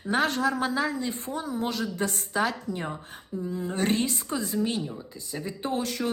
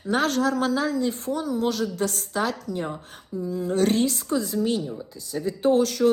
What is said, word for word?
Наш гормональний фон може достатньо різко змінюватися від того, що